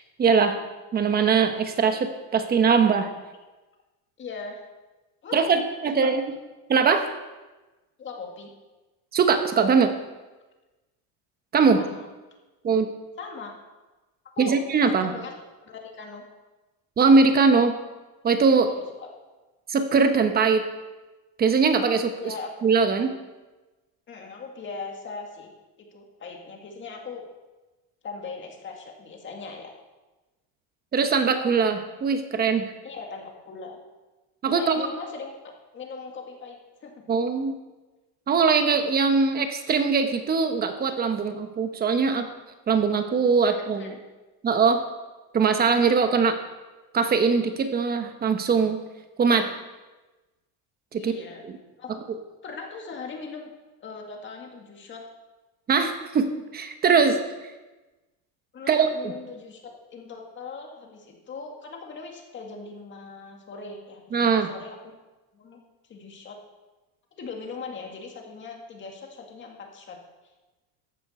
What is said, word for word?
Iyalah, mana-mana extra shoot pasti nambah. Iya. Terus ada kenapa? Suka kopi. Suka, suka banget. Kamu? Oh. Sama. Aku biasanya apa? Americano. Oh, Americano. Oh, itu seger dan pahit. Biasanya nggak pakai susu ya. Gula kan? Hmm, aku biasa sih itu pahitnya. Biasanya aku tambahin extra shot biasanya ya. Terus tanpa gula. Wih, keren. Iya, tanpa gula. Aku tuh sering minum kopi pahit. Oh. Aku kalau yang yang ekstrim kayak gitu nggak kuat lambung aku. Soalnya lambung aku ada nggak oh bermasalah. Jadi kalau kena kafein dikit langsung kumat. Jadi ya. Aku pernah tuh sehari minum uh, totalnya tujuh shot. Hah? Terus? Kalau tujuh shot in total, habis itu kan aku minumnya sekitar jam lima sore ya. Nah. Sore aku minum tujuh shot. Itu dua minuman ya, jadi satunya tiga shot, satunya empat shot.